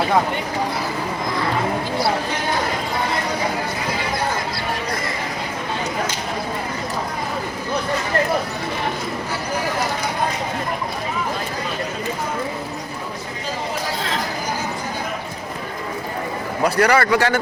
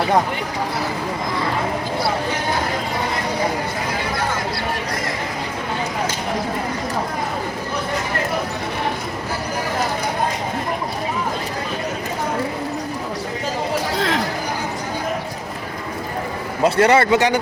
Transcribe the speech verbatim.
Boss Gerard, magkano